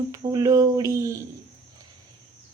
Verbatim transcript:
ফুলৌরি।